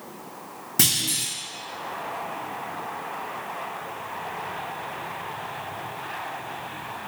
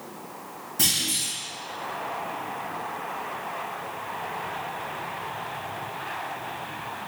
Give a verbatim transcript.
(no speech)